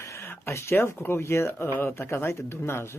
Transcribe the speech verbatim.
А ще в кров є е, така, знаєте, дурна